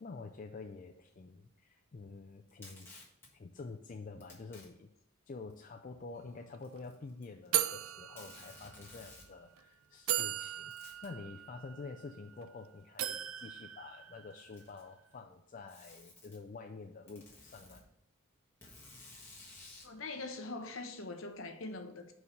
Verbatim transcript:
那我觉得也挺，嗯，挺挺震惊的吧，就是你就差不多应该差不多要毕业了的时候才发生这样的事情。那你发生这件事情过后，你还继续把那个书包放在就是外面的位置上吗？从那个时候开始，我就改变了我的